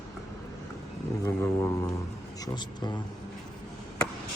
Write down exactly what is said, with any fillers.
Недовольно часто.